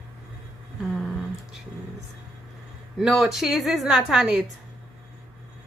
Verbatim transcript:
Mm, cheese. No, cheese is not on it.